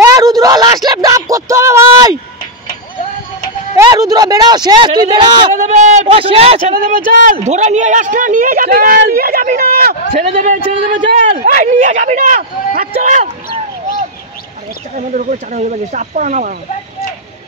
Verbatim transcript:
এ রুদ্র last ল্যাপ ডাব করতে হবে ভাই। এ রুদ্র বেড়াও শেষ, তুই বেড়া ও শেষ, ছেড়ে দেবে চল, ধরে নিয়ে যাস না, নিয়ে যাবি না, নিয়ে যাবি না, ছেড়ে দেবে ছেড়ে দেবে চল, এই নিয়ে যাবি না, হাত চালা। আরে এক চাকার মধ্যে করে চালা হয়ে গেছে, চাপ করা না।